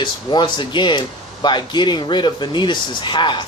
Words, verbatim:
It's once again by getting rid of Vanitas' half.